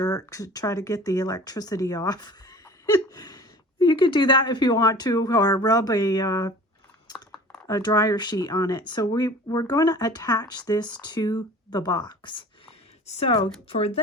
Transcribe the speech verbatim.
to try to get the electricity off. You could do that if you want to, or rub a, uh, a dryer sheet on it. So we, we're going to attach this to the box. So for that,